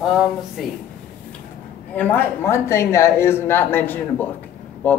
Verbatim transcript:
Um, let's see. And my, one thing that is not mentioned in the book, well,